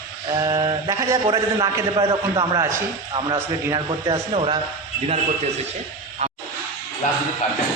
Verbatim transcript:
দেখা যাক, ওরা যদি না খেতে পারে তখন তো আমরা আছি। আমরা আসলে ডিনার করতে আসলে, ওরা ডিনার করতে এসেছে।